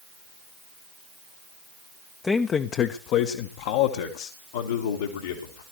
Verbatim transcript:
Same thing takes place in politics under the liberty of the